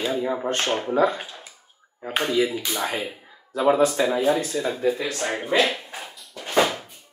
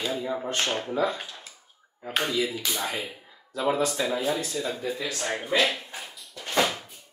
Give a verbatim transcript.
यार यहाँ पर शॉर्पनर यहाँ पर ये निकला है, जबरदस्त है ना यार। इसे रख देते हैं साइड में।